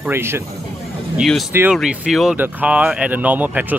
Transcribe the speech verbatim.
operation. You still refuel the car at a normal petrol